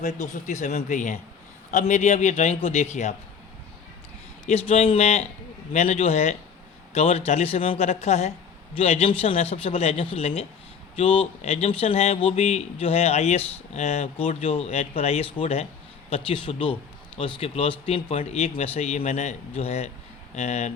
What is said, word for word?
भाई दो सौ तीस एम एम के ही हैं। अब मेरी अब ये ड्राइंग को देखिए आप। इस ड्राइंग में मैंने जो है कवर चालीस एम एम का रखा है। जो एजम्पशन है, सबसे पहले एजम्पशन लेंगे। जो एजम्पशन है वो भी जो है आई एस कोड, जो as per I S code है पच्चीस सौ दो और इसके क्लॉज तीन पॉइंट एक में से ये मैंने जो है